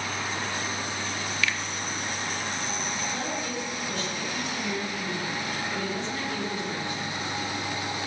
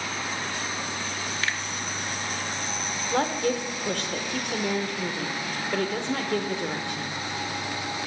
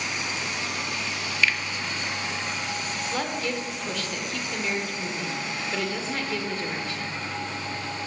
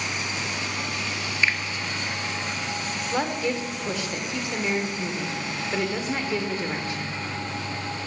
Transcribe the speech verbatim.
Love gives the push that keeps a marriage moving, but it does not give the direction.